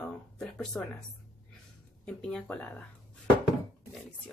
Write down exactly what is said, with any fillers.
Oh, tres personas en piña colada. Delicioso.